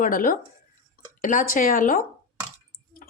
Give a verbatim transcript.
వడలు ఎలా చేయాలో